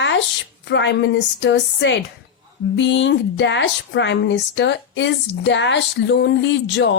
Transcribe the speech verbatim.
dash Prime Minister said, being dash Prime Minister is dash lonely job.